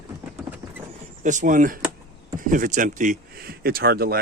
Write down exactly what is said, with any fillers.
This one, if it's empty, it's hard to latch.